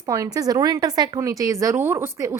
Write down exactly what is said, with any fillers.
point से ज़रूर intersect होनी चाहिए, ज़रूर उसके